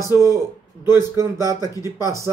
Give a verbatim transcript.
Sou dois candidatos aqui de passagem.